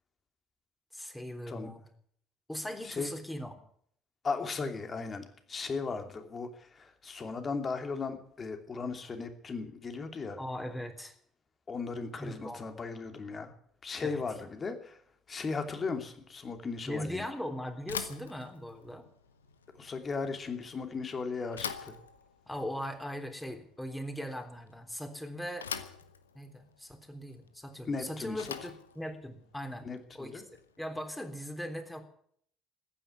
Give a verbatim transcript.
Sailor と、Moon。うさぎとşey, Tsukino. a, Usagi aynen şey vardı bu sonradan dahil olan e, Uranüs ve Neptün geliyordu ya, Aa, evet. onların Plüto. karizmasına bayılıyordum ya. Şey vardı Evet. bir de, şeyi hatırlıyor musun? Smokin'li Lezbiyen de Şövalye'yi. onlar, biliyorsun değil mi bu arada? Usagi hariç, çünkü Smokin'li Şövalye'ye aşıktı. Aa, o a- ayrı şey, o yeni gelenlerden. Satürn ve neydi? Satürn değil. Satürn. Neptün, Satürn ve Satürn, Plü- Neptün. Aynen. O Neptün'dü. ikisi. Ya baksana, dizide net yap.